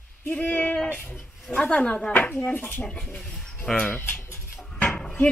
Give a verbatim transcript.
Biri Adana'da, İrem Çerçeği'de. He.